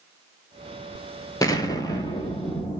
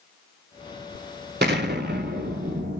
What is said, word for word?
(no speech)